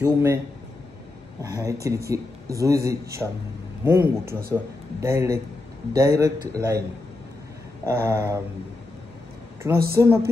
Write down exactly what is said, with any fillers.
kiume. Hichi ni kizuizi cha Mungu, tunasema direct direct line. Um, tunasema